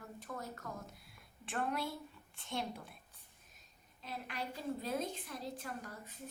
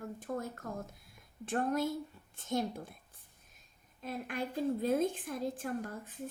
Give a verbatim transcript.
toy called Drawing Templates. And I've been really excited to unbox this